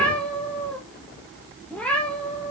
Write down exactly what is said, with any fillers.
(no speech)